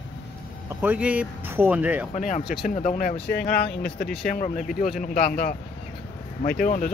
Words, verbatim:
अखोई फोन से अखोने चेक्शन गदौने English सेंग्रम video से नुदांग मैतेरों